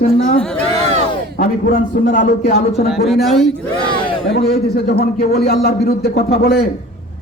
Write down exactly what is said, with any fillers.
আমি কোরআন সুন্নাহর আলোকে আলোচনা করি নাই এবং এই দেশে যখন কেউ ওলি আল্লাহর বিরুদ্ধে কথা বলে